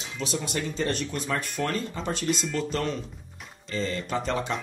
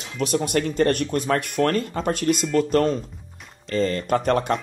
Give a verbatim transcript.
você consegue interagir com o smartphone a partir desse botão é, para a tela